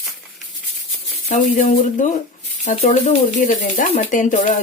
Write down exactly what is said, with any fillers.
ನಾವು ಇದನ್ನ ಹುರಿದು ತೊಳೆದು ಹುರಿದಿರೋದ್ರಿಂದ ಮತ್ತೆ ತೊಳೆ